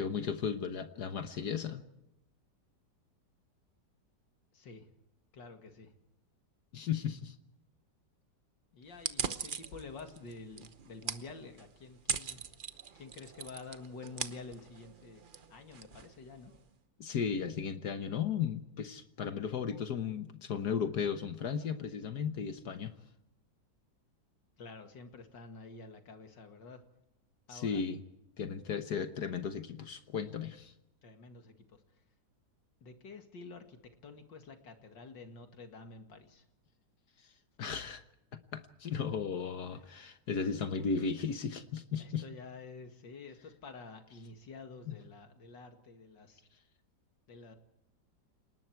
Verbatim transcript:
mucho fútbol, la, la Marsellesa. Sí, claro que sí. Y ya, ¿y a qué equipo le vas del, del mundial? ¿A quién, quién, quién crees que va a dar un buen mundial el siguiente año? Me parece ya, ¿no? Sí, al siguiente año, ¿no? Pues para mí los favoritos son, son europeos, son Francia precisamente y España. Claro, siempre están ahí a la cabeza, ¿verdad? Ahora, Sí, tienen que ser tremendos equipos. Cuéntame. tremendos equipos. ¿De qué estilo arquitectónico es la Catedral de Notre Dame en París? No, ese sí está muy difícil. Esto ya es, sí, esto es para iniciados de la, del arte y de las, de la